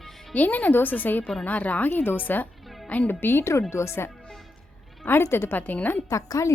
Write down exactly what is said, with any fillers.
என்னென்ன தோசை செய்ய போகிறோன்னா ராகி தோசை அண்ட் பீட்ரூட் தோசை. அடுத்தது பார்த்திங்கன்னா தக்காளி